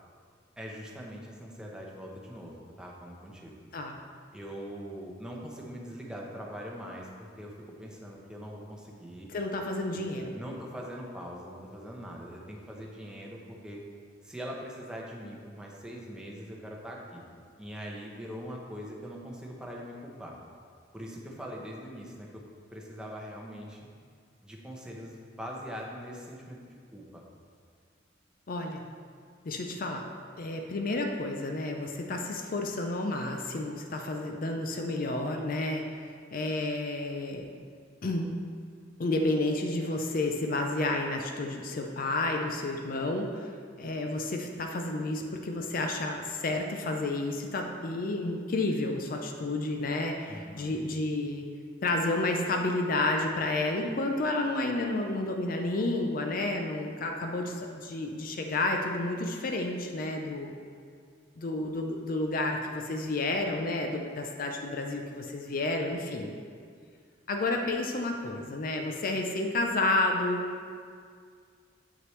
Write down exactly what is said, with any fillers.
É justamente essa ansiedade volta de novo, que eu estava falando contigo. Tá. Eu não consigo me desligar do trabalho mais, porque eu fico pensando que eu não vou conseguir. Você não tá fazendo dinheiro. Não tô fazendo pausa, não tô fazendo nada. Eu tenho que fazer dinheiro, porque se ela precisar de mim por mais seis meses, eu quero estar aqui. E aí virou uma coisa que eu não consigo parar de me culpar. Por isso que eu falei desde o início, né, que eu precisava realmente de conselhos baseados nesse sentimento de culpa. Olha, deixa eu te falar. É, primeira coisa, né? Você tá se esforçando ao máximo, você tá fazendo, dando o seu melhor, né? É, independente de você se basear aí na atitude do seu pai, do seu irmão, é, você tá fazendo isso porque você acha certo fazer isso e, tá, e incrível sua atitude, né? De, de trazer uma estabilidade para ela, enquanto ela não, ainda não, não domina a língua, né? Não, acabou de, de, de chegar, é tudo muito diferente, né, do, do, do lugar que vocês vieram, né, do, da cidade do Brasil que vocês vieram, enfim. Agora pensa uma coisa, né, você é recém-casado,